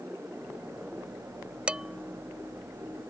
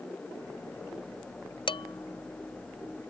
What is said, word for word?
(no speech)